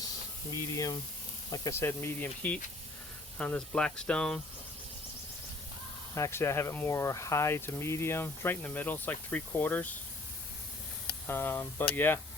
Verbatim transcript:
medium, like I said, medium heat on this black stone. Actually, I have it more high to medium. It's right in the middle. It's like three quarters. Um, but yeah,